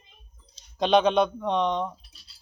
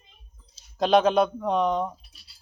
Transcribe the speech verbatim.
ਕੱਲਾ ਕੱਲਾ